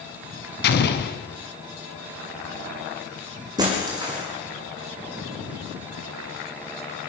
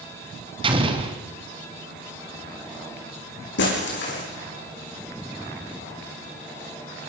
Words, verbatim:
(no speech)